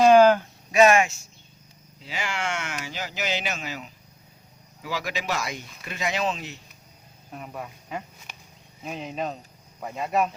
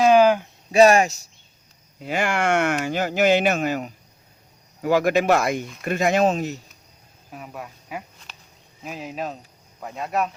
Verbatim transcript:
Uh, guys, ya, nyo nyo yang neng ayo, warga tembak, kerja nyawang ji, ah bah, ha, nyo yang neng, pak nyagam.